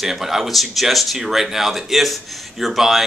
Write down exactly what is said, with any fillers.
standpoint. I would suggest to you right now that if you're buying